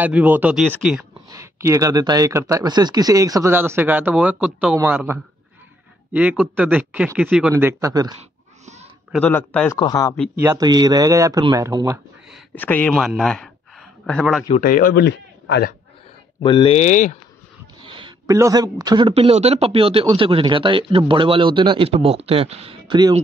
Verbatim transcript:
शिकायत भी बहुत होती है इसकी कि ये कर देता है, ये करता है। वैसे इसकी से एक सबसे ज़्यादा शिकायत है वो है कुत्तों को मारना। ये कुत्ते देख के किसी को नहीं देखता, फिर फिर तो लगता है इसको हाँ भी या तो यही रहेगा या फिर मैं रहूँगा, इसका ये मानना है। ऐसा बड़ा क्यूट है। ओए बुल्ली आजा, बुल्ली। पिल्लों से छोटे छोटे पिल्ले होते हैं ना, पपी होते हैं, उनसे कुछ नहीं खाता। जो बड़े वाले होते हैं ना, इस पर भौंकते हैं, फिर ये